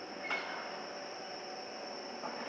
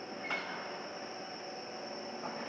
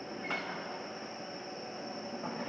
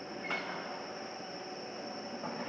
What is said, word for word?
(no speech)